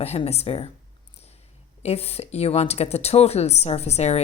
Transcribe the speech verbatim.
hemisphere. If you want to get the total surface area